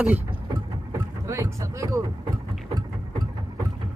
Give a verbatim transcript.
lagi. Baik, satu ekor.